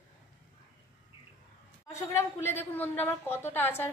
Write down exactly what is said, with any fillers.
ছশো গ্রাম খুলে দেখুন বন্ধুরা আমার কতটা আচার